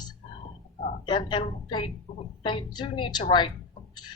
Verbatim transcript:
Uh, and and they they do need to write